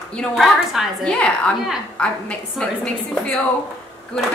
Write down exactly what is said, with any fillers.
you know what? Prioritize it. Yeah, I'm, yeah. I make, so it makes me feel good about